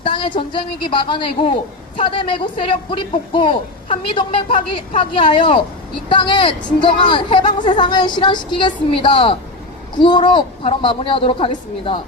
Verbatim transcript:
땅의 전쟁 위기 막아내고 사대 매국 세력 뿌리 뽑고 한미동맹 파기, 파기하여 이 땅의 진정한 해방 세상을 실현시키겠습니다. 구호로 발언 마무리하도록 하겠습니다.